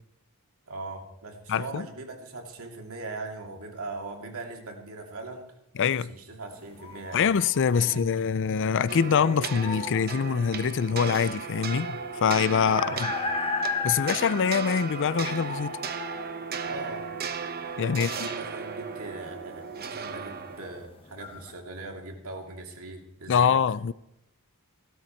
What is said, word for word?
اه بس هو عارفه؟ مش بيبقى تسعة وتسعين في المية يعني، هو بيبقى هو بيبقى نسبة كبيرة فعلا. بس ايوه. مش تسعة وتسعين في المية ايوه، يعني. بس بس آه، اكيد ده انضف من الكرياتين المونوهيدرات اللي هو العادي، فاهمني؟ فيبقى بس مبيبقاش اغلى ايام يعني، بيبقى اغلى حاجه بسيطه اه يعني. يعني مثلا جبت آه، مثلا بجيب آه، حاجات من الصيدلية، بجيب بقى اوميجا ثلاثة اه. ازاي.